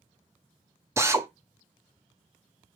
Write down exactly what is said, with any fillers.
(no speech)